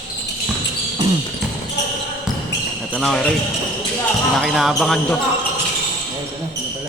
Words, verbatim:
Ito na, Roy. Pinakinabangan ko.